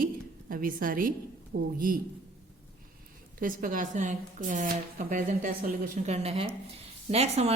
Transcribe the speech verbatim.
होगी। तो इस प्रकार से कंपैरिजन टेस्ट सॉल्यूशन करना है। नेक्स्ट हमारा